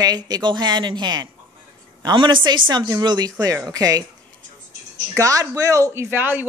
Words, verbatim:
Okay? They go hand in hand. Now, I'm going to say something really clear, okay? God will evaluate